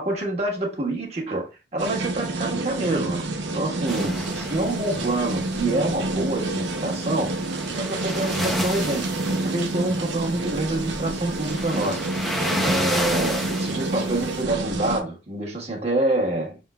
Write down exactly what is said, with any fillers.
A continuidade da política, ela vai ser praticamente a mesma. Então, assim, se é um bom plano e é uma boa administração, nós já podemos fazer um exemplo. Porque a gente tem um problema muito grande da administração pública nossa. É, esses dias para frente, a gente foi dar um dado que me deixou assim até